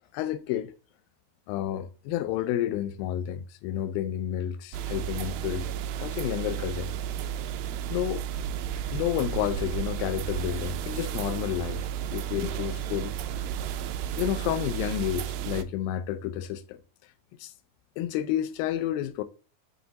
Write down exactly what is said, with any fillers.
As a kid, uh, you're already doing small things, you know, bringing milks, helping in fields, watching younger cousins. No, no one calls it, you know, character building. It's just normal life. You feel useful, you know, from a young age, like you matter to the system. It's in cities, childhood is